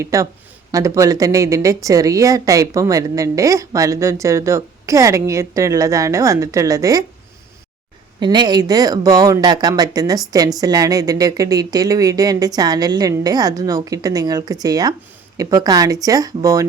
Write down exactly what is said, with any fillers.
കേട്ടോ. അതുപോലെ തന്നെ ഇതിൻ്റെ ചെറിയ ടൈപ്പും വരുന്നുണ്ട്, വലുതും ചെറുതും ഒക്കെ അടങ്ങിയിട്ടുള്ളതാണ് വന്നിട്ടുള്ളത്. പിന്നെ ഇത് ബോ ഉണ്ടാക്കാൻ പറ്റുന്ന സ്റ്റെൻസിലാണ്. ഇതിൻ്റെയൊക്കെ ഡീറ്റെയിൽ വീഡിയോ എൻ്റെ ചാനലിലുണ്ട്, അത് നോക്കിയിട്ട് നിങ്ങൾക്ക് ചെയ്യാം. ഇപ്പോൾ കാണിച്ച ബോ